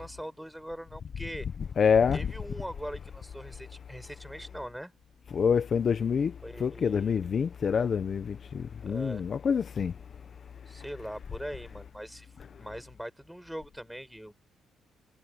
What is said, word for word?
lançar o dois agora não, porque é. teve um agora que lançou recenti recentemente não, né? Foi, foi em dois mil, foi, foi o quê? dois mil e vinte, será? dois mil e vinte e um, é. uma coisa assim. Sei lá, por aí, mano. Mas mais um baita de um jogo também, que eu